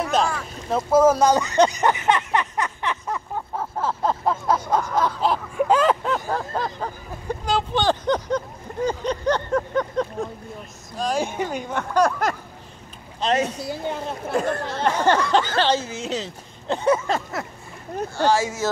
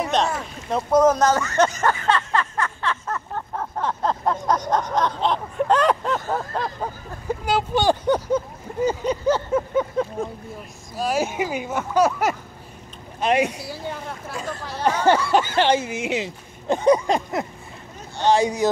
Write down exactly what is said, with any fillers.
No puedo nada. No puedo. Ay, Dios mío. Ay, mi madre. Ay. Me siguen arrastrando para allá. Ay, bien. Ay, Dios.